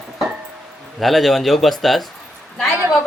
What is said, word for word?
झालं जेवण, जेव बसतास? नाही रे बाबा.